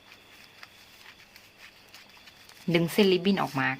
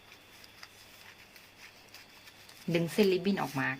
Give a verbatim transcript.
ดึงเส้นริบบิ้นออกมา